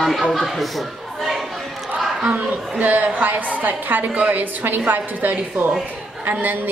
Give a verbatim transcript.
Um, older people. Um, the highest like category is twenty-five to thirty-four, and then the